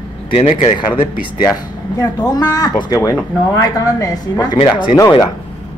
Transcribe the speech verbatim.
Tiene que dejar de pistear. Ya no toma. Pues qué bueno. No, ahí están las medicinas. Porque mira, si no, mira.